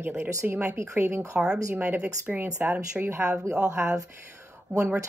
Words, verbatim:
regulators. So you might be craving carbs. You might have experienced that. I'm sure you have. We all have when we're